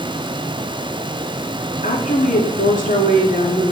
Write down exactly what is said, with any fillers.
After we had forced our way down the